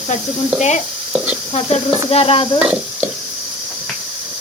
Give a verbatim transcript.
పచ్చుకుంటే పచ్చడి రుచిగా రాదు.